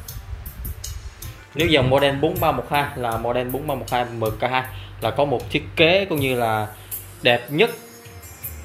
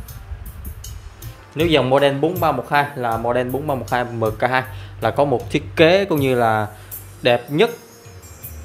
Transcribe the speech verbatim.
Nếu dòng model bốn ba một hai là model bốn ba một hai M K hai là có một thiết kế cũng như là đẹp nhất